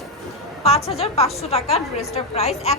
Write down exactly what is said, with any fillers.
পাঁচ হাজার পাঁচশো টাকা ড্রেসটার প্রাইস।